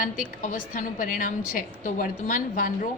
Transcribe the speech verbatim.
આંતરિક અવસ્થાનું પરિણામ છે. તો વર્તમાન વાનરો